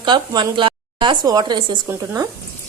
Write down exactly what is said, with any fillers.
Cup one glass water వేసేసుకుంటున్నా.